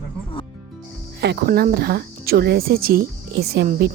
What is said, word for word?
এখন আমরা চলে এসেছি এসএমবি